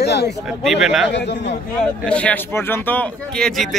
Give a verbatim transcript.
দিবে না শেষ পর্যন্ত কে জিতে